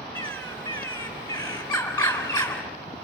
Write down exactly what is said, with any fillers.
(no speech)